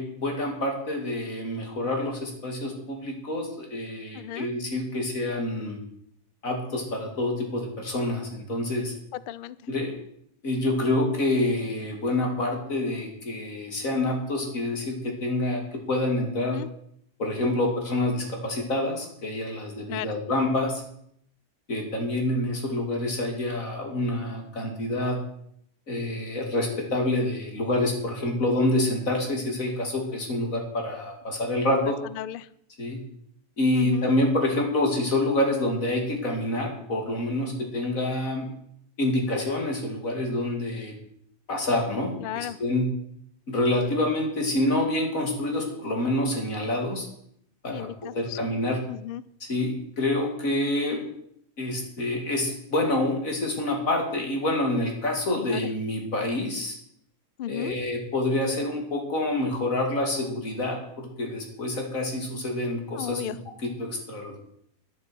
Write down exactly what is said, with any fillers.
buena parte de mejorar los espacios públicos, eh, Ujú. quiere decir que sean aptos para todo tipo de personas. Entonces, Totalmente. cre eh, yo creo que buena parte de que sean aptos quiere decir que tenga que puedan entrar, Ujú. por ejemplo, personas discapacitadas, que haya las Claro. debidas rampas, que también en esos lugares haya una cantidad, eh, respetable de lugares, por ejemplo, donde sentarse, si es el caso, que es un lugar para pasar el rato, Razonable. ¿sí? Y Ujú. también, por ejemplo, si son lugares donde hay que caminar, por lo menos que tengan indicaciones o lugares donde pasar, ¿no? Que Claro. estén relativamente, si no bien construidos, por lo menos señalados para poder Indicados. caminar. Ujú. Sí, creo que, este, es bueno, esa es una parte. Y bueno, en el caso de Claro. mi país, Ujú. eh, podría ser un poco mejorar la seguridad, porque después acá sí suceden cosas un Obvio. poquito extra